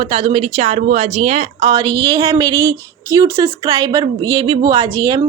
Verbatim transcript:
बता दूँ मेरी चार बुआ जी हैं और ये है मेरी क्यूट सब्सक्राइबर, ये भी बुआ जी हैं।